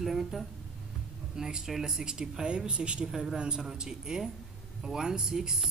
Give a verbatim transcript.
kilometre next रहा sixty five sixty five answer होची ए one six